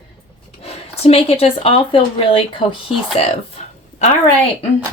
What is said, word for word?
to make it just all feel really cohesive. All right.